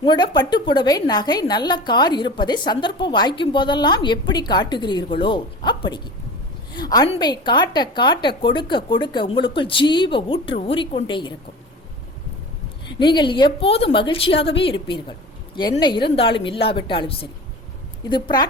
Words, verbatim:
உங்களோட பட்டுப்புடவை நகை நல்ல கார் இருப்பதை சந்தர்ப்பம் வாய்க்கும் போதெல்லாம் எப்படி காட்டுகிறீர்களோ அப்படி அன்பை காட்ட காட்ட கொடுக்க கொடுக்க உங்களுக்குள் ஜீவ ஊற்று ஊறிக்கொண்டே இருக்கும். நீங்கள் எப்போது மகிழ்ச்சியாகவே இருப்பீர்கள், என்ன இருந்தாலும் இல்லாவிட்டாலும் சரி. இது